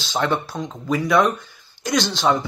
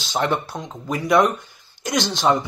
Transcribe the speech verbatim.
cyberpunk window. It isn't cyberpunk.